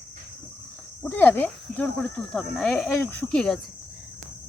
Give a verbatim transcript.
উঠে যাবে, জোর করে তুলতে হবে না, এই শুকিয়ে গেছে।